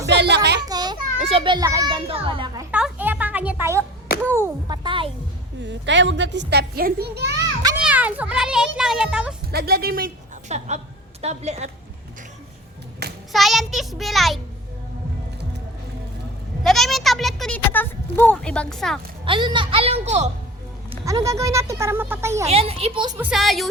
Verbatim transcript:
Bel laki? Kasi bel laki, ganito ka laki. Tapos iapakan niya tayo. Boom! Patay. Hmm, kaya wag natin step yan. Hindi! Ano yan? Sobrang liit lang yan. Tapos naglagay mo yung uh, tablet at scientist be like. Lagay mo yung tablet ko dito, tapos boom! Ibagsak. Ano na, alam ko. Anong gagawin natin para mapatay yan? Yan, i-post mo sa YouTube.